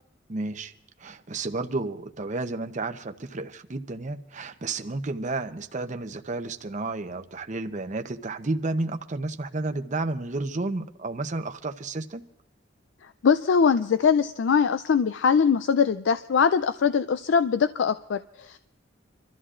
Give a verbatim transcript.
ماشي. بس برضه التوعية زي ما أنتِ عارفة بتفرق ف جدًا يعني، بس ممكن بقى نستخدم الذكاء الاصطناعي أو تحليل البيانات لتحديد بقى مين أكتر ناس محتاجة للدعم من غير ظلم أو مثلًا أخطاء في السيستم؟ بص، هو الذكاء الاصطناعي أصلا بيحلل مصادر الدخل وعدد أفراد الأسرة بدقة أكبر،